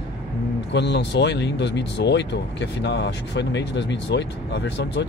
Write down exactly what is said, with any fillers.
Quando lançou ali em dois mil e dezoito, que é final, acho que foi no meio de dois mil e dezoito, a versão dezoito